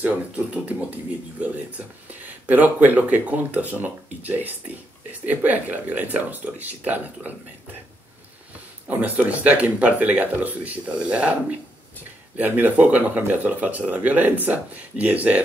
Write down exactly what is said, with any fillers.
tutti motivi di violenza, però quello che conta sono i gesti, e poi anche la violenza ha una storicità naturalmente, ha una storicità che in parte è legata alla storicità delle armi. Le armi da fuoco hanno cambiato la faccia della violenza, gli eserciti